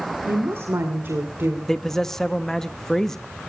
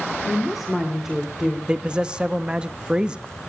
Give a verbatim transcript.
We must mind majority. They possess several magic phrases.